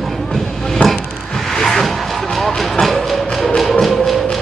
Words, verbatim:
(no speech)